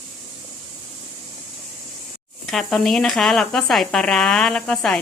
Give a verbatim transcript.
ค่ะตอนนี้นะคะเราก็ใส่ปลาร้าแล้วก็ใส่